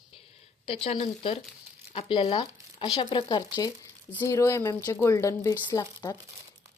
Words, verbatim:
त्याच्यानंतर आपल्याला अशा प्रकारचे झिरो एम एमचे गोल्डन बीड्स लागतात.